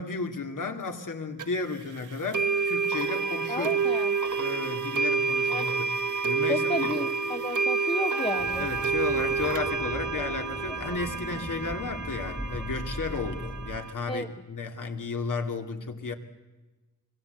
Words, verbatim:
bir ucundan Asya'nın diğer ucuna kadar Türkçe ile komşu e, dillerin konuşulması. Çok da bir alakası yok yani. Evet, şey olarak, coğrafik olarak bir alakası yok. Hani eskiden şeyler vardı yani, göçler oldu. Yani tarih evet. ne, hangi yıllarda olduğunu çok iyi